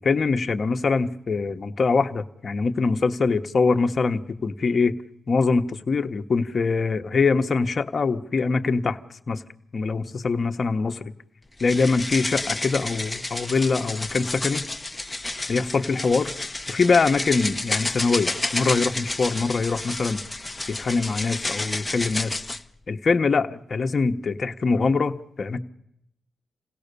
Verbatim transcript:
فيلم مش هيبقى مثلا في منطقة واحدة، يعني ممكن المسلسل يتصور مثلا يكون فيه إيه، معظم التصوير يكون في، هي مثلا شقة وفي أماكن تحت مثلا. أما لو مسلسل مثلا مصري تلاقي دايما فيه شقة كده أو أو فيلا أو مكان سكني يحصل فيه الحوار. وفي بقى أماكن يعني ثانوية، مرة يروح مشوار، مرة يروح مثلا يتخانق مع ناس أو يكلم ناس. الفيلم لأ، أنت لازم ت- تحكي مغامرة في أماكن